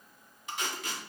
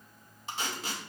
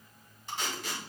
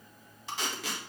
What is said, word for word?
(no speech)